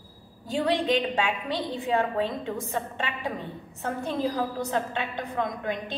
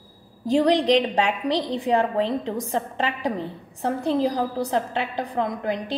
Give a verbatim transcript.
You will get back me if you are going to subtract me. Something you have to subtract from twenty